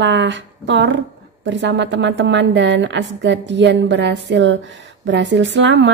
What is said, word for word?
Setelah Thor bersama teman-teman dan Asgardian berhasil berhasil selamat,